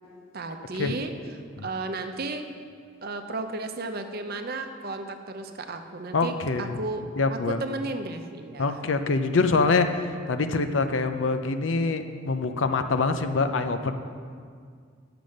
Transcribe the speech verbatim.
Tadi, Oke. eee, nanti, eee, progresnya bagaimana kontak terus ke aku, nanti Oke, aku siap aku Mbak. temenin deh, iya. Oke oke, jujur soalnya tadi cerita kayak Mbak gini membuka mata banget sih Mbak, eye open.